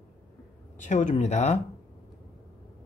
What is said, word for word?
채워줍니다.